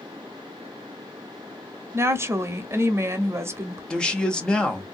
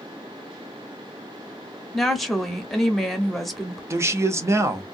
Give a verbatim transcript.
Naturally, any man who has been... There she is now.